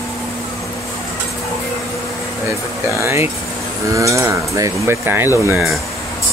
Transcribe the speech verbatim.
Đây là cái à, đây cũng bé cái luôn nè.